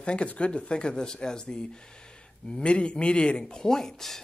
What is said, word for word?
I think it's good to think of this as the mediating point